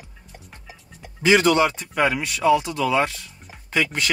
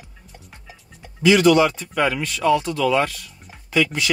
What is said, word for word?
bir dolar tip vermiş, altı dolar. Pek bir şey